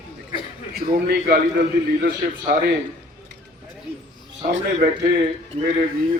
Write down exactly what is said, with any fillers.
ਸ਼੍ਰੋਮਣੀ ਅਕਾਲੀ ਦਲ ਦੀ leadership, ਸਾਰੇ ਸਾਹਮਣੇ ਬੈਠੇ ਮੇਰੇ ਵੀਰ